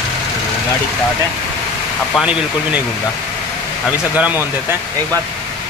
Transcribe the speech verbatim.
गाड़ी स्टार्ट है, अब पानी बिल्कुल भी नहीं घूम रहा। अभी से गर्म होने देते हैं। एक बात